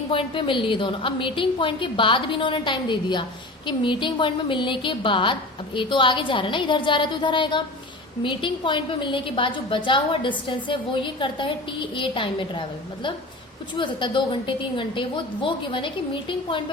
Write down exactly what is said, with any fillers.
Point पे मिल लिए दोनों। अब मीटिंग पॉइंट के बाद भी इन्होंने टाइम दे दिया कि मीटिंग पॉइंट में मिलने के बाद, अब ये तो आगे जा रहा है ना, इधर जा रहा है तो इधर आएगा। मीटिंग पॉइंट पे मिलने के बाद जो बचा हुआ डिस्टेंस है वो ये करता है टी ए टाइम में ट्रैवल, मतलब कुछ भी हो सकता है, दो घंटे तीन घंटे, वो वो गिवन है कि मीटिंग पॉइंट पे